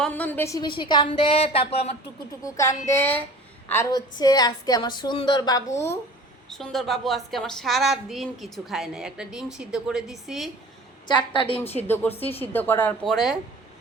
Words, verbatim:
বন্ধন বেশি বেশি কান্দে, তারপর আমার টুকু টুকু কান্দে। আর হচ্ছে আজকে আমার সুন্দর বাবু সুন্দর বাবু আজকে আমার সারা দিন কিছু খায় না। একটা ডিম সিদ্ধ করে দিছি, চারটা ডিম সিদ্ধ করছি। সিদ্ধ করার পরে